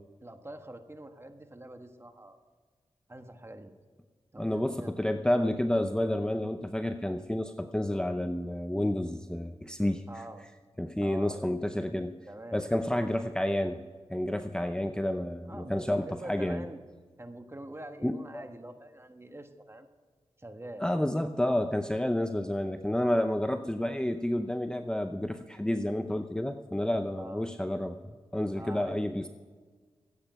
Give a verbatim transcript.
الابطال الخارقين والحاجات دي، فاللعبه دي الصراحه انسب حاجه ليها. انا بص كنت لعبتها قبل كده سبايدر مان، لو انت فاكر كان في نسخه بتنزل على الويندوز اكس بي، اه كان في اه نسخه منتشره كده، تمام. بس كان صراحه الجرافيك عيان، كان جرافيك عيان كده، ما اه ما كانش بس الطف الفكره حاجه يعني. كمان كان ممكن نقول عليه جيم عادي، اللي هو فاهم يعني قشطه، فاهم شغال. اه بالظبط، اه كان شغال بالنسبه لزمان، لكن انا ما ما جربتش بقى ايه تيجي قدامي لعبه بجرافيك حديث زي ما انت قلت كده، فانا لا ده انا اه وش هجرب انزل كده اي عارف. بلاي